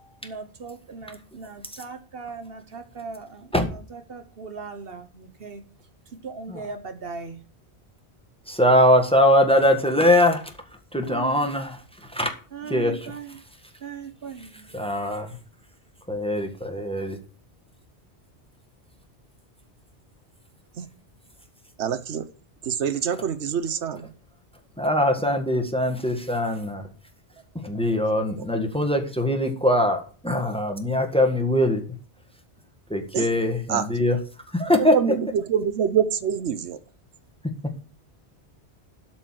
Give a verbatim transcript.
Natoka, na, nataka, nataka, nataka kulala, okay? Tutaongea baadaye. Sawa, sawa, dada Telea. Tutaona kesho. Sawa. Kwaheri, kwaheri. Lakini Kiswahili chako ni kizuri sana. Ah, asante, asante sana. Ndio, najifunza Kiswahili kwa uh, miaka miwili pekee. Ah. Ndio. Unajua Kiswahili hivyo?